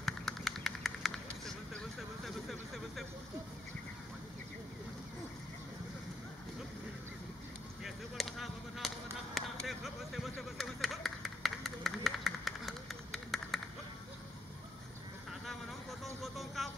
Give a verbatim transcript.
ตัวตรงตัวตรงก้าว